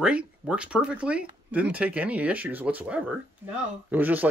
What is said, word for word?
great. Works perfectly. Didn't take any issues whatsoever. No. It was just like